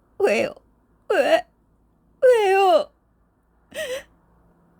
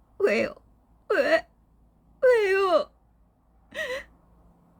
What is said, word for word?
왜요? 왜? 왜요?